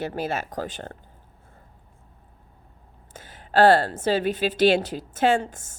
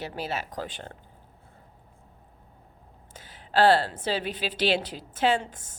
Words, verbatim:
give me that quotient. Um, so it'd be fifty and two tenths.